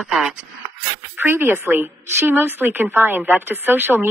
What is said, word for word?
At. Previously, she mostly confined that to social media.